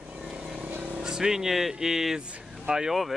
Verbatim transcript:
Svinje iz Iowe